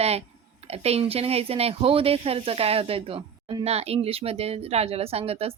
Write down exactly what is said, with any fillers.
Tension घ्यायचं नाही, होऊ दे खर्च, काय होतंय तो. ना इंग्लिशमध्ये राजाला सांगत असतो